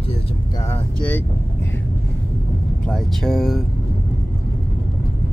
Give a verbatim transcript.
ជាចំការជែកផ្លែឈើ